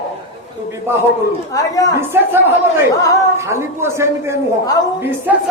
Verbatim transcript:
ତୁ ବିବାହ କଲୁ ବିଶେଷ ଭାବରେ ଖାଲି ପୁଅ ସେମିତି ନୁହଁ ବିଶେଷ